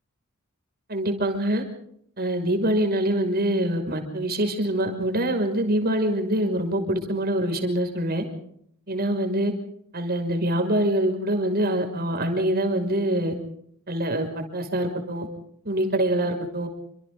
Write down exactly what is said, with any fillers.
கண்டிப்பாங்க. அ தீபாவளினாலே வந்து மத்த விசேஷமா விட வந்து தீபாவளி வந்து எனக்கு ரொம்ப பிடிச்சமான ஒரு விஷயம் தான் சொல்வேன். ஏன்னா வந்து அதில இந்த வியாபாரிகள் கூட வந்து அ அ அன்னைக்கு தான் வந்து நல்ல பட்டாசா இருக்கட்டும், துணி கடைகளா இருக்கட்டும்,